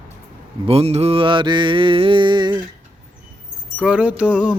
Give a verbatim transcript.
বন্ধু আরে করো তো